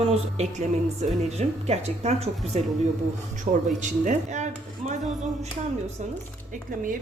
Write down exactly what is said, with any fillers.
Maydanoz eklemenizi öneririm. Gerçekten çok güzel oluyor bu çorba içinde. Eğer maydanozdan hoşlanmıyorsanız eklemeyi